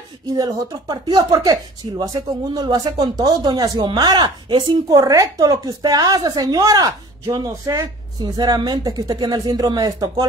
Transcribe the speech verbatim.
y de los otros partidos, porque si lo hace con uno, lo hace con todos, doña Xiomara. Es incorrecto lo que usted hace, señora. Yo no sé, sinceramente, es que usted tiene el síndrome de Estocolmo.